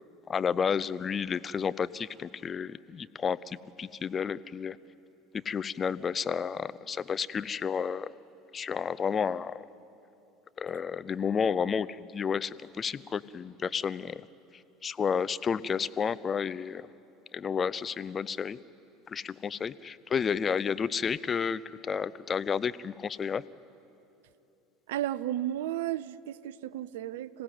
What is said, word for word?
à la base, lui, il est très empathique, donc euh, il prend un petit peu pitié d'elle, et puis, euh, et puis au final, bah, ça, ça bascule sur, euh, sur un, vraiment un, euh, des moments vraiment où tu te dis, ouais, c'est pas possible quoi, qu'une personne euh, soit stalk à ce point, quoi, et, et donc voilà, ça c'est une bonne série que je te conseille. Toi, il y a, y a d'autres séries que, que tu as que t'as regardées que tu me conseillerais? Alors moi, je- qu'est-ce que je te conseillerais comme